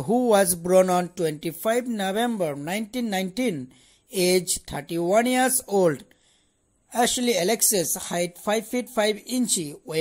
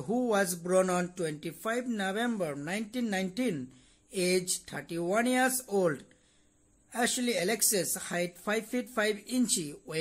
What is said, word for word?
who was born on twenty-fifth November nineteen nineteen, age thirty-one years old. Ashley Alexis, height five feet five inches, weight